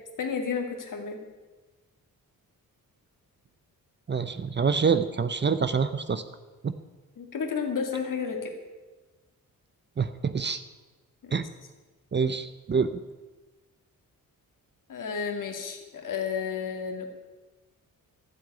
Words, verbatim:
استني دي انا ما كنتش حباها. ماشي، همشيها لك همشيها لك عشان احنا في تاسك. كده كده مقدرش نعمل حاجه غير كده. ماشي. ماشي. ماشي دول. آه ماشي آه